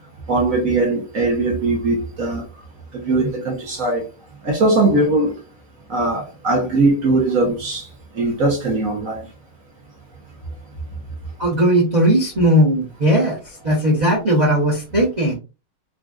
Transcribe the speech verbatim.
on maybe an Airbnb with uh, a view in the countryside. I saw some beautiful uh, agri-tourisms in Tuscany online. Agriturismo. Yes, that's exactly what I was thinking.